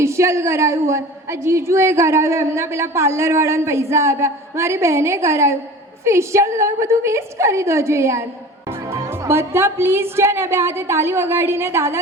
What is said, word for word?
Facial કરાયું હોય, આ જીજુએ કરાયું, એમના પેલા પાર્લરવાળાને પૈસા આપ્યા, મારી બહેને કરાયું. ફેશિયલ તમે બધું વેસ્ટ કરી દો છો યાર. બધા પ્લીઝ છે ને બે હાથે તાલી વગાડીને દાદા